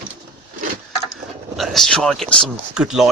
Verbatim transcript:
Let's try and get some good light.